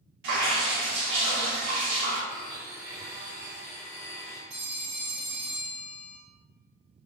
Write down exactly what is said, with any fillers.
(no speech)